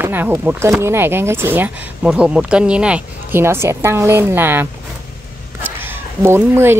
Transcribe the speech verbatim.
là hộp một cân như này các anh các chị nhé. Một hộp một cân như này thì nó sẽ tăng lên là bốn mươi